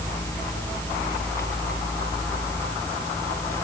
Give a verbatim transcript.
(no speech)